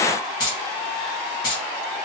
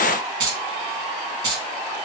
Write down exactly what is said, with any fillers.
(no speech)